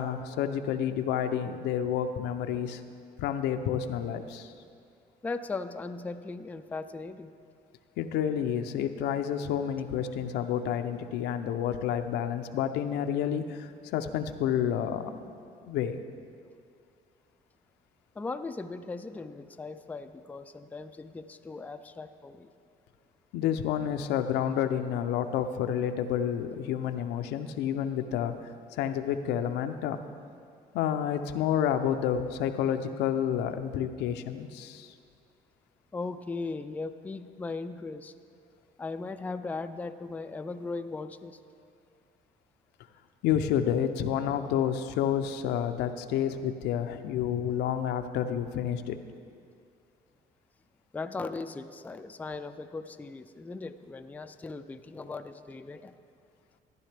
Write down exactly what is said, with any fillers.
surgically dividing their work memories from their personal lives. That sounds unsettling and fascinating. It really is. It raises so many questions about identity and the work life balance, but in a really suspenseful uh, way. I'm always a bit hesitant with sci fi because sometimes it gets too abstract for me. This one is uh, grounded in a lot of relatable human emotions, even with a scientific element. Uh, uh, it's more about the psychological uh, implications. Okay, you have piqued my interest. I might have to add that to my ever growing watch list. You should. It's one of those shows uh, that stays with uh, you long after you finished it. That's always a si- sign of a good series, isn't it? When you're still thinking about its later.